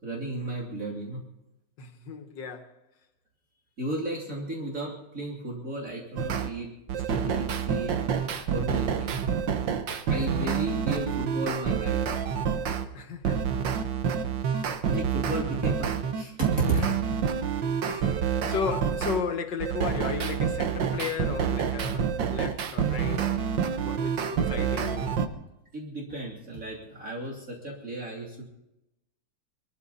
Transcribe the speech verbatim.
running in my blood, you know. Yeah. It was like something without playing football, I cannot eat, sleep, or do anything. I really gave football my life. I think football became my So, so like, like what are you? Are you like a center player or like a left or right? What which side are you? It depends. Like I was such a player, I used to